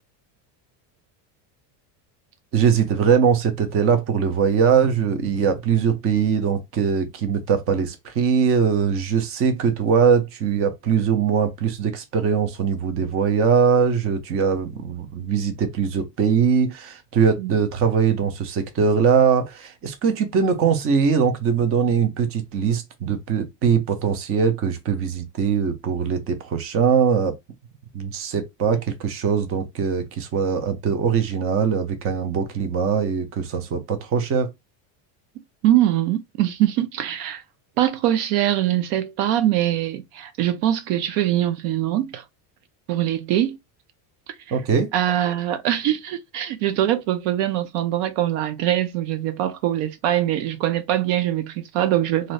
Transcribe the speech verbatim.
J'hésite vraiment cet été-là pour le voyage. Il y a plusieurs pays donc, euh, qui me tapent à l'esprit. Euh, je sais que toi, tu as plus ou moins plus d'expérience au niveau des voyages. Tu as visité plusieurs pays. Tu as de- travaillé dans ce secteur-là. Est-ce que tu peux me conseiller donc de me donner une petite liste de pe- pays potentiels que je peux visiter euh, pour l'été prochain? Euh, Je ne sais pas, quelque chose donc euh, qui soit un peu original, avec un beau climat et que ça soit pas trop cher. Hmm. Pas trop cher, je ne sais pas, mais je pense que tu peux venir en Finlande pour l'été. Ok. Euh, je t'aurais proposé un autre endroit comme la Grèce ou je sais pas trop, l'Espagne, mais je connais pas bien, je maîtrise pas, donc je vais pas